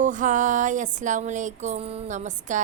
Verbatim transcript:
Hi അസ്സലാമു അലൈക്കും നമസ്കാരം.